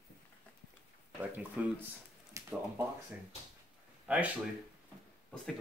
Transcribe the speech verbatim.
that concludes the unboxing. Actually, let's take